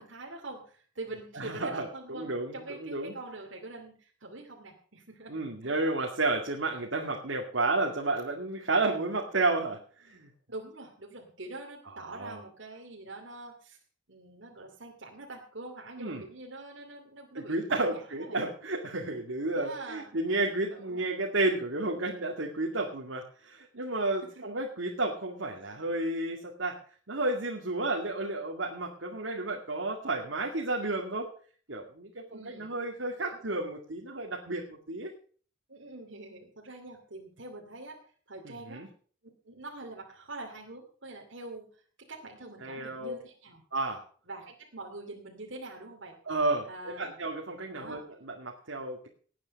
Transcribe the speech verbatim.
Thái đó không? Thì mình thì mình thấy phân vân vân Cũng đúng, trong cái cũng cái cái đúng. con đường này có nên thử hay không nè? Ừm, nếu như mà xem ở trên mạng người ta mặc đẹp quá làm cho bạn vẫn khá là muốn mặc theo hả? Đúng rồi, đúng rồi, kiểu, nó nó tỏ ra một Ờ. cái gì đó nó, ừm, nó, gọi là, sang chảnh hả ta? Cũng hông hẳn nhưng mà, kiểu Ừm. như, nó nó nó nó nó Quý bị tao tao, nhã quý á bạn. tộc. Ừ, đúng rồi. Yeah. Thì nghe quý nghe Đó. cái tên của cái phong cách đã thấy quý tộc rồi mà. Nhưng mà phong cách quý tộc không phải là hơi, sao ta, nó hơi diêm dúa à? Liệu liệu bạn mặc cái phong cách đấy bạn có thoải mái khi ra đường không? Kiểu, những cái phong cách nó Ừm. hơi hơi khác thường một tí, nó hơi đặc biệt một tí ấy. Ừm, ừm, hiểu, hiểu, hiểu. Thật ra nha, thì theo mình thấy á, thời Ừm trang á, hứm. ừm, nó có thể là mặt có thể là hai hướng, có nghĩa là theo cái cách bản thân mình cảm nhận như Theo thế nào à. và cái cách mọi người nhìn mình như thế nào, đúng hông bạn? Ờ, thế À, bạn theo cái phong cách nào hơn? đó. Bạn bạn mặc theo cái